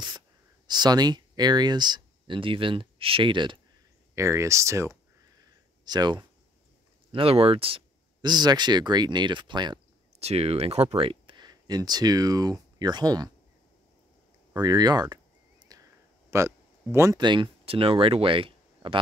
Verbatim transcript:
depth. Sunny areas and even shaded areas too. So, in other words, this is actually a great native plant to incorporate into your home or your yard. But one thing to know right away